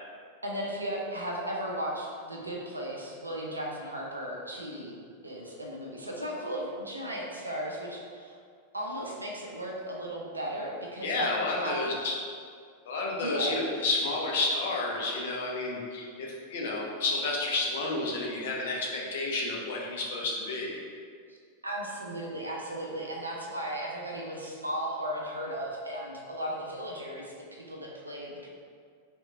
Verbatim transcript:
And then if you have ever watched The Good Place, William Jackson Harper, Chidi, is in the movie. So it's, like, full of giant stars, which almost makes it work a little better because Yeah, a you lot of have those a lot of those, you know, Yeah. the smaller stars, you know, I mean, if, you know, Sylvester Stallone was in it, you'd have an expectation of what he's supposed to be. Absolutely, absolutely, and that's why everybody was small or unheard of, and a lot of the villagers, the people that played the p